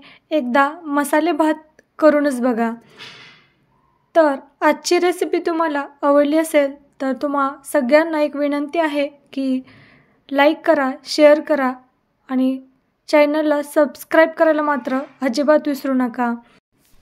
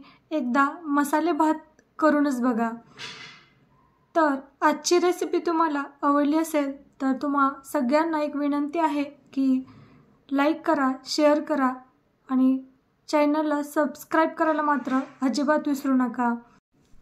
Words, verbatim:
एकदा मसाले भात करूनच बघा। तर आजची रेसिपी तुम्हाला आवडली असेल तर तुम्हा सगळ्यांना एक विनंती आहे की लाईक करा, शेअर करा आणि चॅनलला सबस्क्राईब करायला मात्र अजिबात विसरू नका।